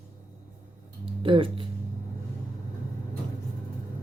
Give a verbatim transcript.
dört